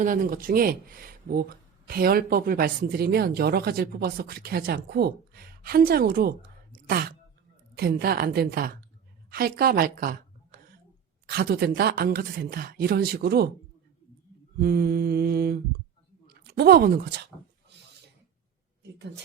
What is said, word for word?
하는 것 중에 뭐 배열법을 말씀드리면 여러 가지를 뽑아서 그렇게 하지 않고 한 장으로 딱 된다 안 된다 할까 말까 가도 된다 안 가도 된다 이런 식으로 음, 뽑아보는 거죠. 일단